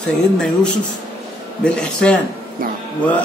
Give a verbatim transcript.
سيدنا يوسف بالإحسان. نعم.